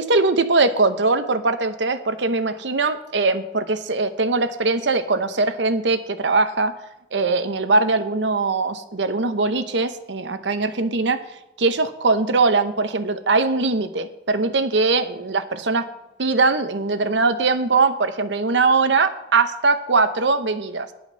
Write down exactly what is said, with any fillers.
¿Existe algún tipo de control por parte de ustedes? Porque me imagino, eh, porque se- eh, tengo la experiencia de conocer gente que trabaja eh, en el bar de algunos, de algunos boliches eh, acá en Argentina, que ellos controlan, por ejemplo, hay un límite, permiten que las personas pidan en un determinado tiempo, por ejemplo, en una hora, hasta cuatro bebidas.